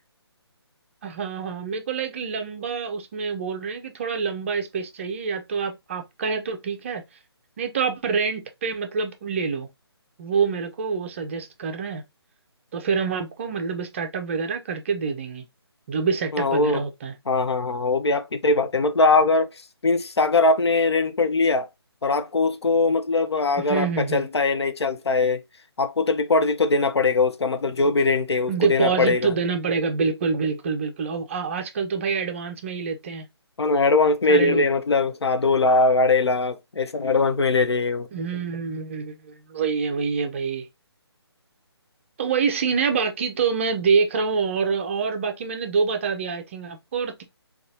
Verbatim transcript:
हाँ, हाँ, मेरे को लाइक लंबा उसमें बोल रहे हैं कि थोड़ा लंबा स्पेस चाहिए, या तो आप आपका है तो ठीक है, नहीं तो आप रेंट पे मतलब ले लो। वो मेरे को वो सजेस्ट कर रहे हैं, तो फिर हम आपको मतलब स्टार्टअप वगैरह करके दे देंगे, जो भी हाँ, सेटअप वो वगैरह होता है। हाँ, हाँ, हाँ, वो भी आपकी सही बात है। मतलब अगर मीन्स अगर आपने रेंट पर लिया और आपको उसको मतलब अगर हम्म, आपका हम्म, चलता है, नहीं चलता है, आपको तो डिपॉज़िट तो देना पड़ेगा उसका मतलब जो भी रेंट है उसको देना डिपॉजिट तो पड़ेगा। देना पड़ेगा, बिल्कुल बिल्कुल बिल्कुल। और आ- आजकल तो भाई एडवांस में ही लेते हैं हाँ ना, एडवांस में सारे ले रहे लोग। हैं मतलब हाँ, दो लाख, ढाई लाख ऐसा एडवांस में ले रहे हो। हम्म, वही है वही है भाई। तो वही सीन है, बाकी तो मैं देख रहा हूँ, और और बाकी मैंने दो बता दिया आई थिंक आपको, और